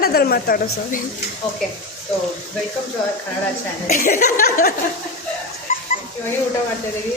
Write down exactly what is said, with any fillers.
ಕನ್ನಡದಲ್ಲಿ ಮಾತಾಡೋ sir. Okay, so welcome to our Kannada channel. ಇವಾಗ ಊಟ ಮಾಡ್ತಾ ಇದ್ದೀವಿ.